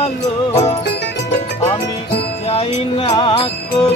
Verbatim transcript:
আমি চাই না।